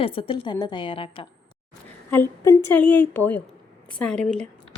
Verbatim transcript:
രസത്തിൽ തന്നെ തയ്യാറാക്കാം. അല്പം ചളിയായി പോയോ? സാരമില്ല.